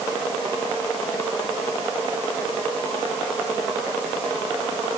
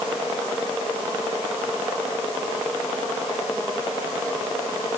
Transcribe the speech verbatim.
(no speech)